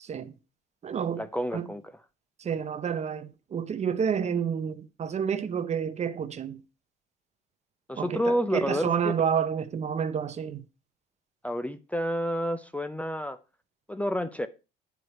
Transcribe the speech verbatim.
Sí. Bueno, la conga con K. Sí, anotarlo ahí. Usted, ¿y ustedes en, allá en México qué, qué escuchan? Nosotros, ¿Qué está, la qué está sonando que ahora en este momento así? ahorita suena, pues lo ranché.